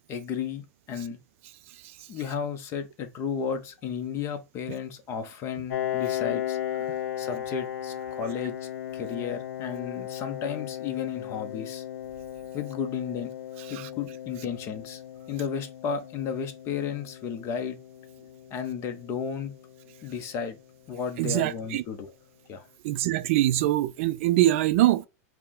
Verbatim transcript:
Agree, and you have said a true words. In India, parents often decides subjects, college, career, and sometimes even in hobbies with good inten- with good intentions. In the West, pa- in the West, parents will guide, and they don't decide what they are going Exactly. to do. Yeah. Exactly. So in India, you know,